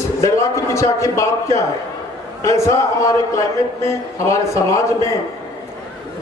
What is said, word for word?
डरवा के पीछे आखिर बात क्या है? ऐसा हमारे क्लाइमेट में, हमारे समाज में